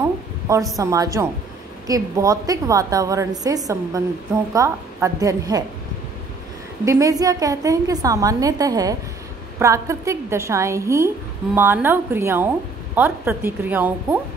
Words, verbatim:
और समाजों के भौतिक वातावरण से संबंधों का अध्ययन है। डिमेजिया कहते हैं कि सामान्यतः प्राकृतिक दशाएं ही मानव क्रियाओं और प्रतिक्रियाओं को